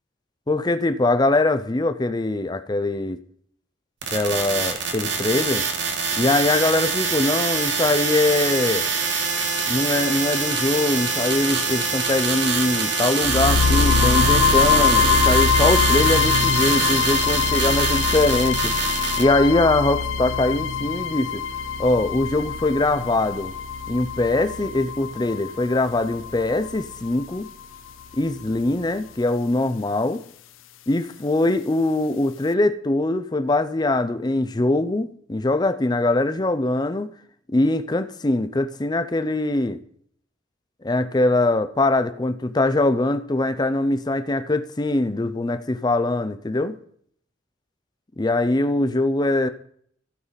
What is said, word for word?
Porque, tipo, a galera viu aquele, aquele, aquela, aquele trailer, e aí a galera ficou, não, isso aí é, não é, não é do jogo, isso aí eles estão pegando de tal lugar aqui, estão inventando, isso aí só o trailer é desse jeito, o jogo quando chegar vai ser diferente. E aí a Rockstar caiu em cima e disse, ó, o jogo foi gravado em um P S, esse- o trailer foi gravado em um P S cinco Slim, né, que é o normal, e foi o, o trailer todo foi baseado em jogo, em jogatina, a galera jogando e em cutscene. Cutscene é aquele é aquela parada quando tu tá jogando, tu vai entrar numa missão e tem a cutscene dos bonecos se falando, entendeu? E aí o jogo é